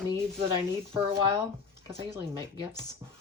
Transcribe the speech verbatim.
needs that I need for a while, because I usually make gifts